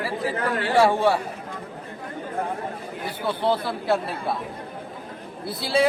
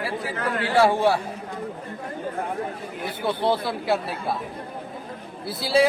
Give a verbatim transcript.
नेतृत्व मिला हुआ है इसको शोषण करने का, इसीलिए